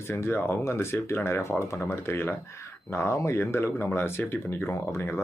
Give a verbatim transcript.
செஞ்சு அவங்க அந்த சேஃப்டிலாம் நிறையா ஃபாலோ பண்ணுற மாதிரி தெரியல. நாம் எந்த அளவுக்கு நம்மளை சேஃப்டி பண்ணிக்கிறோம் அப்படிங்கிறத